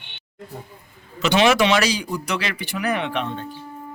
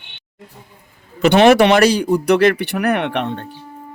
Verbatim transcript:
প্রথমত তোমার এই উদ্যোগের পিছনে কারণটা কি?